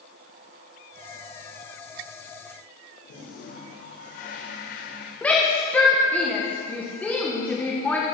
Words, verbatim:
Mister Penis, you seem to be point